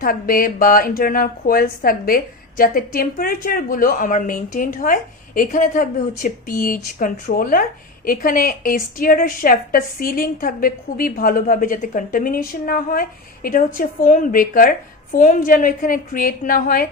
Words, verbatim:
থাকবে বা internal coals থাকবে যাতে টেম্পারেচারগুলো আমার মেনটেনড হয়। এখানে থাকবে হচ্ছে পিএইচ কন্ট্রোলার। এখানে এই স্টিয়ারের শ্যাফটটা সিলিং থাকবে খুবই ভালোভাবে যাতে কন্টামিনেশন না হয়। এটা হচ্ছে ফোম ব্রেকার, ফোম যেন এখানে ক্রিয়েট না হয়